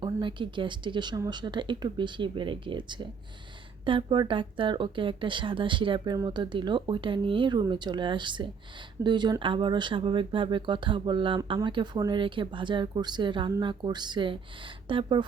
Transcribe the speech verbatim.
ওর নাকি গ্যাস্ট্রিকের সমস্যাটা একটু বেশি বেড়ে গিয়েছে। তারপর ডাক্তার ওকে একটা সাদা সিরাপের মতো দিল, ওইটা নিয়ে রুমে চলে আসছে। দুইজন আবারও স্বাভাবিকভাবে কথা বললাম। আমাকে ফোনে রেখে বাজার করছে, রান্না করছে। তারপর